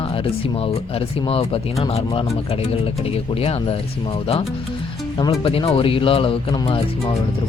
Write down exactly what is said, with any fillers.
அரிசி மாவு. அரிசி மாவு பார்த்திங்கன்னா நார்மலாக நம்ம கடைகளில் கிடைக்கக்கூடிய அந்த அரிசி மாவு தான். நம்மளுக்கு பார்த்திங்கன்னா ஒரு கிலோ அளவுக்கு நம்ம அரிசி மாவு எடுத்துருக்கோம்.